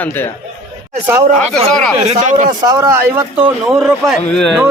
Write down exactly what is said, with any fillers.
ಅಂತೆ ಸಾವಿರ ಸಾವಿರ ಸಾವಿರ ಐವತ್ತು ನೂರು ರೂಪಾಯಿ